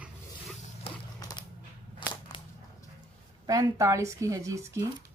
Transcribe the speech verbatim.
पैंतालीस की है जी इसकी।